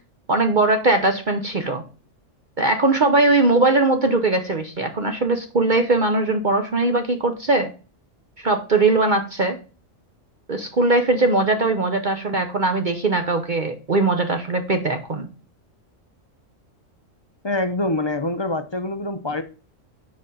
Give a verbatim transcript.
অনেক বড় একটা অ্যাটাচমেন্ট ছিল। তো এখন সবাই ওই মোবাইলের মধ্যে ঢুকে গেছে বেশি। এখন আসলে স্কুল লাইফে মানুষজন পড়াশোনাই বা কি করছে, সব তো রিল বানাচ্ছে। তো স্কুল লাইফের যে মজাটা, ওই মজাটা আসলে এখন আমি দেখি না কাউকে ওই মজাটা আসলে পেতে এখন। হ্যাঁ একদম, মানে এখনকার বাচ্চাগুলো কিরকম